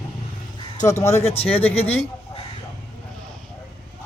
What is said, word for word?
চলো তোমাদেরকে ছেড়ে দেখে দিই।